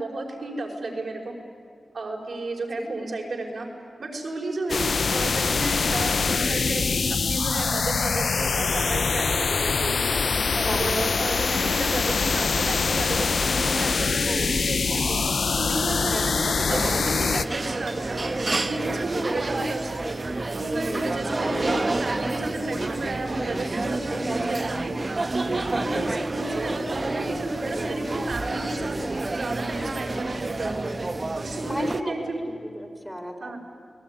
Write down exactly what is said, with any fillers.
बहुत ही टफ लगी मेरे को अ, कि जो है फ़ोन साइड पे रखना। बट स्लोली जो है अ, जब मैं फ़ोन साइड पे अपनी जो है मदर फादर के साथ कंबाइन कर और अ, जब मैंने अपने ब्रदर के साथ में लाइक मेरे अदर कज़िन्स के साथ जब मैं फ़ोन यूज़ करती थी, तो मेरे को ऐसा रहता था कि कभी मुझे कोई मैसेज ना आता है कि मुझे कोई कॉल आ रहा है उससे। पर जैसे जैसे एक बार फैमिली के साथ इंटरेक्शन बढ़ाया, ब्रदर के साथ इंटरेक्शन बढ़ाया, तो अ, उसी चीज़ से बहुत ज़्यादा ये चीज़ बड़ा मैंने अपनी फैमिली के साथ ज़्यादा टाइम स्पेंड करना शुरू कर दिया। स्माइल की टेंशन आ रहा था। हाँ।